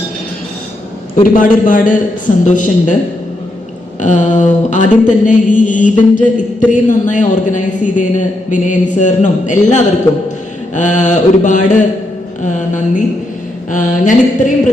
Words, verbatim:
ഒരുപാട് ഒരുപാട് സന്തോഷമുണ്ട്. ആദ്യം തന്നെ ഈ ഈവെന്റ് ഇത്രയും നന്നായി ഓർഗനൈസ് ചെയ്തതിന് വിനയൻ സാറിനും എല്ലാവർക്കും ഒരുപാട് നന്ദി. ഞാൻ ഇത്രയും